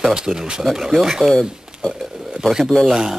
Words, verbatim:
estabas tú en el uso de la palabra. Yo, eh, por ejemplo, la,